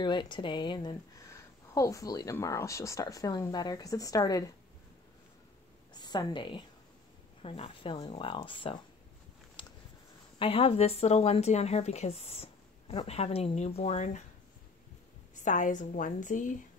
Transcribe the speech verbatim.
through it today, and then hopefully tomorrow she'll start feeling better, because it started Sunday, her not feeling well. So I have this little onesie on her because I don't have any newborn size onesie.